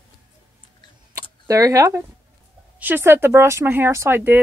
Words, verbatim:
there you have it. Just had to brush my hair, so I did.